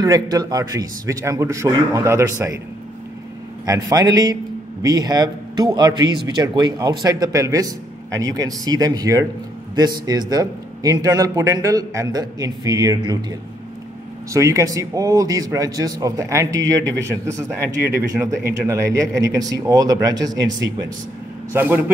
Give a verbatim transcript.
rectal arteries, which I'm going to show you on the other side. And finally, we have two arteries which are going outside the pelvis, and you can see them here. This is the internal pudendal and the inferior gluteal. So you can see all these branches of the anterior division. This is the anterior division of the internal iliac, and you can see all the branches in sequence. So I'm going to